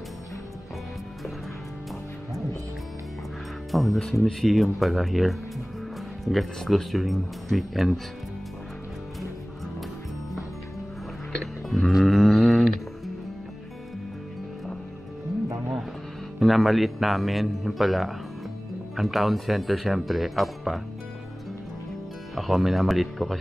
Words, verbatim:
Oh, there's a museum pala here. I guess it's closed during weekends. Hmm. Yung namaliit namin, yung pala, ang town center syempre, up pa. Ako, minamaliit ko kasi